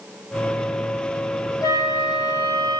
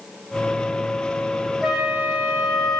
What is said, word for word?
(no speech)